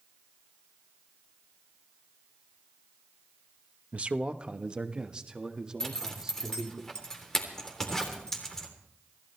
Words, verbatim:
Mister Walcott is our guest till his own house can be free.